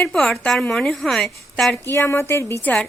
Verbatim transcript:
এরপর তার মনে হয় তার কিয়ামতের বিচার